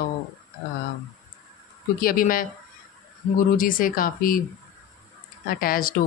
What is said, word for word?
तो आ, क्योंकि अभी मैं गुरुजी से काफ़ी अटैच्ड हूँ,